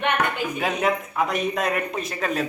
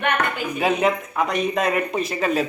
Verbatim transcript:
गल्ल्यात आता ही डायरेक्ट पैसे गल्ल्यात